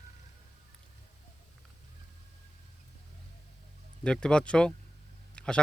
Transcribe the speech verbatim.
দেখতে পাচ্ছ। আশা